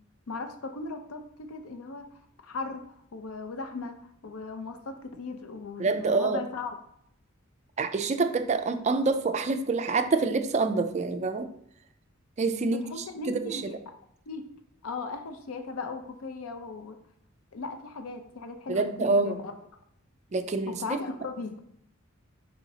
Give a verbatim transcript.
ما اعرفش باكون رابطاه بفكرة ان هو حر و- وزحمة ومواصلات كتير و- بجد والوضع اه. صعب. الشتاء بجد أن- انضف واحلى في كل حاجه، حتى في اللبس انضف يعني، فاهمه؟ تحسي ان انت بتحس ان شيك كده في انت الشتاء. شيك، اه اخر شياكة بقى وكوفية و... لا، في حاجات في حاجات حلوة بجد كتير بجد. اه. لكن صيف وساعات بقى. تخرجي.